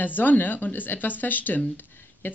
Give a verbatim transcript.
der Sonne und ist etwas verstimmt. Jetzt